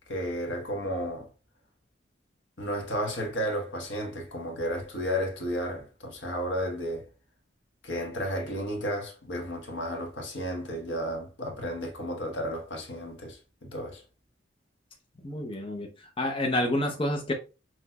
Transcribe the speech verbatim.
que era como, no estaba cerca de los pacientes, como que era estudiar, estudiar. Entonces ahora desde que entras a clínicas ves mucho más a los pacientes, ya aprendes cómo tratar a los pacientes y todo eso. Muy bien, muy bien. Ah, en algunas cosas que